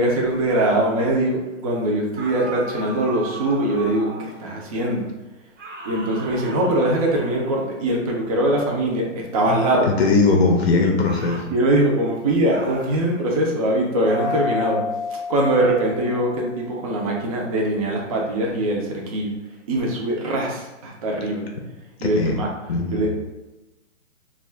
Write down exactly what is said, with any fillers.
Voy a hacer un degradado medio. Cuando yo estoy reaccionando lo subo y yo le digo, ¿qué estás haciendo? Y entonces me dice, no, pero deja que termine el corte. Y el peluquero de la familia estaba al lado. Te digo, confía en el proceso. Yo le digo, confía, confía en el proceso, David, todavía no has terminado. Cuando de repente yo veo que el tipo con la máquina delinea las patillas y el cerquillo y me sube ras hasta arriba. Yo le dije, ma, yo le